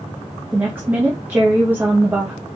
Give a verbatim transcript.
The next minute Jerry was on the box.